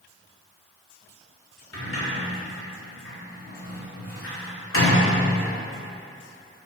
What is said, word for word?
(no speech)